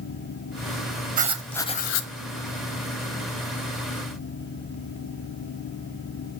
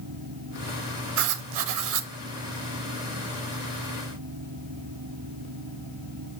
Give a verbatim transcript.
(no speech)